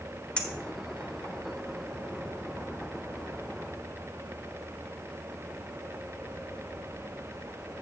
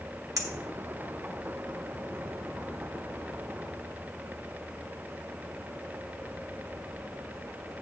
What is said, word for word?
(no speech)